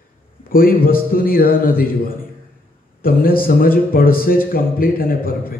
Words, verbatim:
કોઈ વસ્તુની રાહ નથી જોવાની, તમને સમજ પડશે જ કમ્પ્લીટ અને પરફેક્ટ.